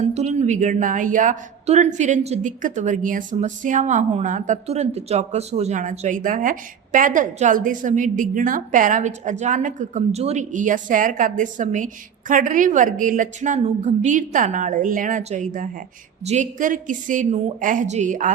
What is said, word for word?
ਸੰਤੁਲਨ ਵਿਗੜਨਾ ਜਾਂ ਤੁਰਨ ਫਿਰਨ 'ਚ ਦਿੱਕਤ ਵਰਗੀਆਂ ਸਮੱਸਿਆਵਾਂ ਹੋਣਾ ਤਾਂ ਤੁਰੰਤ ਚੌਕਸ ਹੋ ਜਾਣਾ ਚਾਹੀਦਾ ਹੈ। ਪੈਦਲ ਚੱਲਦੇ ਸਮੇਂ ਡਿੱਗਣਾ, ਪੈਰਾਂ ਵਿੱਚ ਅਚਾਨਕ ਕਮਜ਼ੋਰੀ ਜਾਂ ਸੈਰ ਕਰਦੇ ਸਮੇਂ ਖੜਰੇ ਵਰਗੇ ਲੱਛਣਾਂ ਨੂੰ ਗੰਭੀਰਤਾ ਨਾਲ ਲੈਣਾ ਚਾਹੀਦਾ ਹੈ। ਜੇਕਰ ਕਿਸੇ ਨੂੰ ਇਹ ਜਿਹੇ